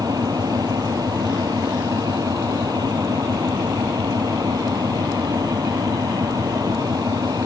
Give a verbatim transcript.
(no speech)